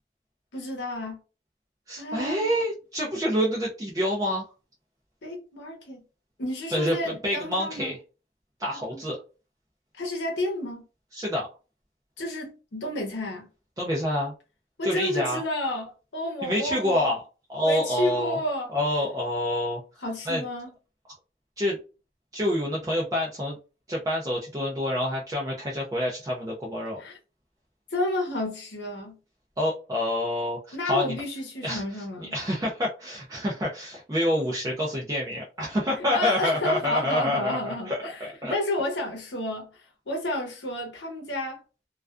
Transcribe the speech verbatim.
不知道啊。哎，这不是伦敦的地标吗 ？Big Market， 你是说这是 Big Monkey， 大猴子。它是家店吗？是的。这是东北菜啊。东北菜啊，就这一家。我真的知道。哦，你没去过？哦没去过。哦哦。好吃吗？就就有那朋友搬从这搬走去多伦多，然后还专门开车回来吃他们的锅包肉。这么好吃啊！哦哦，那我必须去尝尝了。微我五十，告诉你店名。但是我想说，我想说他们家